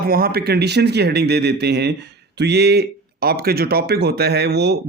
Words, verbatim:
वहाँ पे कंडीशंस की हेडिंग दे देते हैं तो ये आपका जो टॉपिक होता है वो